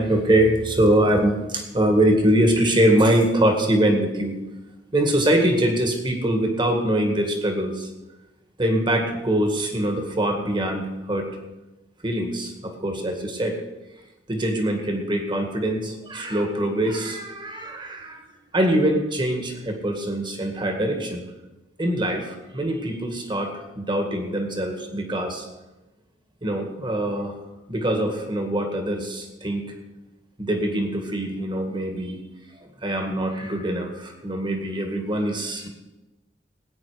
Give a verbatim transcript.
Okay, so I'm uh, very curious to share my thoughts even with you. When society judges people without knowing their struggles, the impact goes, you know, the far beyond hurt feelings. Of course, as you said, the judgment can break confidence, slow progress, and even change a person's entire direction. In life, many people start doubting themselves because you know uh, because of you know what others think. They begin to feel, you know maybe I am not good enough, you know maybe everyone is